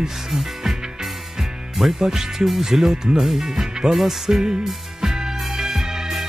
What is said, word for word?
Мы почти у взлетной полосы.